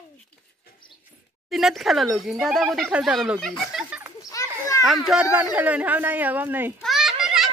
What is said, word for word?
तिनत खेला लोगी दादा को खेलता रहोगी हम चोर बन खेलो हम नहीं अब हम नहीं